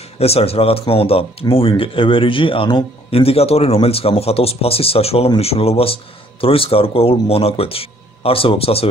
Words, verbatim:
ეს არის რა თქმა უნდა moving average, ანუ ინდიკატორი, რომელიც გამოხატავს ფასის საშუალო მნიშვნელობას დროის გარკვეულ მონაკვეთში. არსებობს ასევე